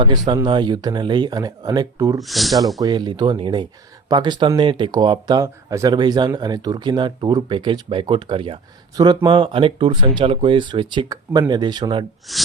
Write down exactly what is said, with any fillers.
પાકિસ્તાનના યુદ્ધને લઈ અને અનેક ટૂર સંચાલકોએ લીધો નિર્ણય. પાકિસ્તાનને ટેકો આપતા અઝરબૈજાન અને તુર્કીના ટૂર પેકેજ બાયકોટ કર્યા. સુરતમાં અનેક ટૂર સંચાલકોએ સ્વૈચ્છિક બંને દેશોના